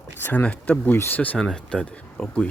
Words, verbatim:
Sənətdə bu hissə sənətdədir. Bu